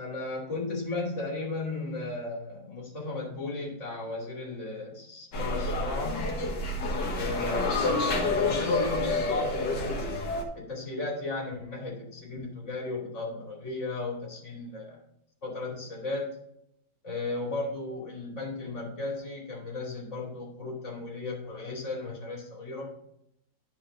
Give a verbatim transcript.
انا كنت سمعت تقريبا آه، مصطفى مدبولي بتاع وزير الاستثمار والزراعة، آه، بيقولوا ان بعض التسهيلات يعني من ناحية السجل التجاري والبطاقة الضريبية وتسهيل آه، فترات السداد، آه، وبرضو البنك المركزي كان منزل برضو قروض تمويلية كويسة للمشاريع الصغيرة.